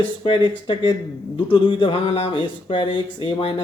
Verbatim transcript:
square এক্সটাকে দুটো দুইতে ভাঙালাম, এ square x এ minus